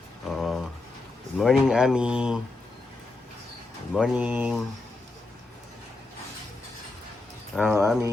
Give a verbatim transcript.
Oh, good morning, Ami. Good morning. Oh, Ami.